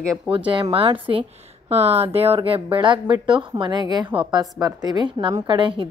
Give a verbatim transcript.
ಪೂಜೆ ಮಾಡಿಸಿ ದೇವ್ರಿಗೆ ಬೆಳಗ್ಬಿಟ್ಟು ಮನೆಗೆ ವಾಪಸ್ ಬರ್ತೀವಿ. ನಮ್ಮ ಕಡೆ